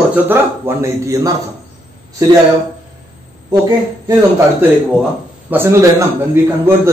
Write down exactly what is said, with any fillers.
കുറച്ചെത്ര one eighty എന്നർത്ഥം. ശരിയായോ? Okay, ഇനി നമുക്ക് അടുത്തതിലേക്ക് പോകാം. വശങ്ങളുടെ എണ്ണം when we convert the